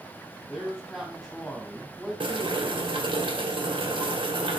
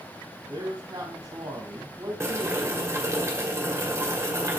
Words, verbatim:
Here's Captain Charlie.